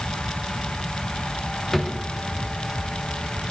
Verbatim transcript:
(no speech)